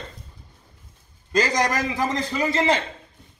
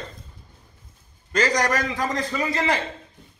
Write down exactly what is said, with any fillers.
बे जाहैबाय नोंथांमोननि सोलोंजेननाय